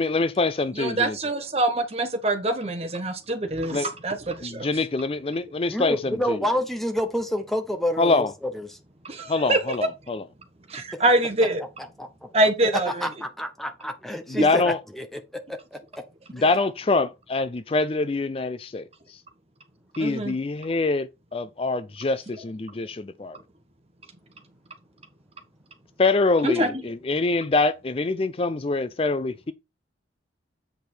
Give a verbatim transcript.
Let me explain something to no, you. No, that shows how much messed up our government is and how stupid it is. Let, That's what it shows. Janika, let me let me let me explain you, something you know, to you. Why don't you just go put some cocoa butter hold on those suckers? Hold on, hold on, hold on. I already did. I did already. Donald, Donald Trump, as the president of the United States, he mm-hmm. is the head of our justice and judicial department. Federally, okay. if any indict, if anything comes where it's federally. He,